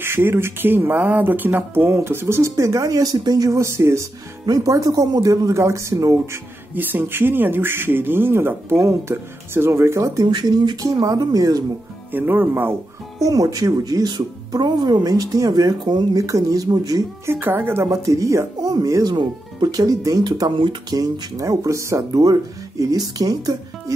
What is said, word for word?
cheiro de queimado aqui na ponta. Se vocês pegarem esse pen de vocês, não importa qual modelo do Galaxy Note, e sentirem ali o cheirinho da ponta, vocês vão ver que ela tem um cheirinho de queimado mesmo. É normal. O motivo disso provavelmente tem a ver com o mecanismo de recarga da bateria, ou mesmo porque ali dentro está muito quente, né? O processador ele esquenta e